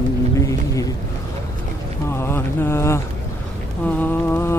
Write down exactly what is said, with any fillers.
me on a, on